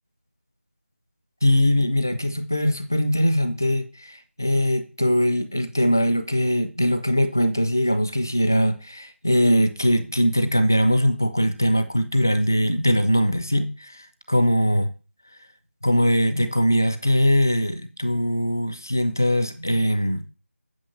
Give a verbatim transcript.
Sí, mi- mira que es súper, súper interesante eh, todo el, el tema de lo que, de lo que me cuentas y digamos quisiera eh, que, que intercambiáramos un poco el tema cultural de, de los nombres, ¿sí? Como, como de, de comidas que tú sientas. em,